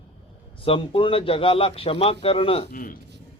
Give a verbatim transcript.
संपूर्ण जगाला क्षमा करणं